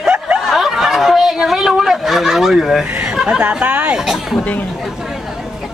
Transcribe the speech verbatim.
ตัวเองยังไม่รู้เลยไม่รู้อยู่เลยภาษาใต้พูดได้ไง